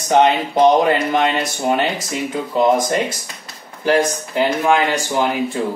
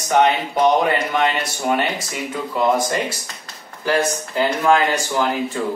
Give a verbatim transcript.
Sin power n minus one x into cos x plus n minus one into